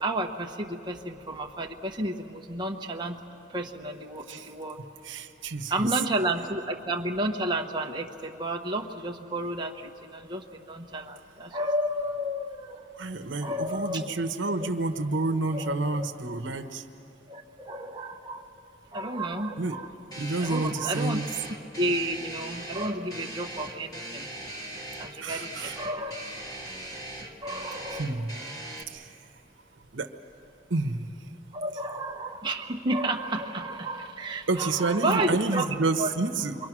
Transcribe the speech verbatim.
how I perceive the person from afar, the person is the most nonchalant person in the world. In the world, I'm Jesus. nonchalant too. I can be nonchalant to an extent, but I'd love to just borrow that trait, you know, just be nonchalant. That's just Like, of all the traits, why would you want to borrow nonchalance though? Like, I don't know. no, you just I don't don't want to want I don't want to seem. give a you know I don't want to give a drop of anything as regarding anything. That, okay, so I need you. Why I is it need you to coming just. You need to